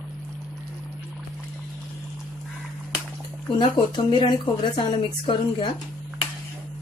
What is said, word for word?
पुन्हा कोथिंबीर आणि खोबरं चांगलं मिक्स करून घ्या.